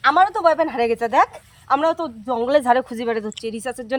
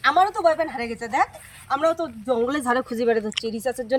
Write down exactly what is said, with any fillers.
আমারও তো বয়ফ্রেন্ড হারিয়ে গেছে, দেখ আমরাও তো জঙ্গলে ঝাড়ে খুঁজে বেড়ে ধরছি রিসার্চের জন্য।